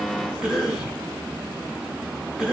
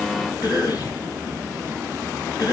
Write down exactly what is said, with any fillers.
(no speech)